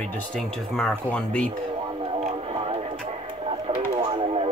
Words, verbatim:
Very distinctive Mark one beep.